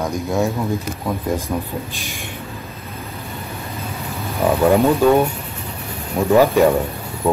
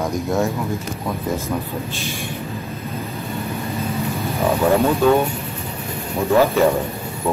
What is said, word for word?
Ligar e vamos ver o que acontece na frente. Ó, agora mudou. Mudou a tela.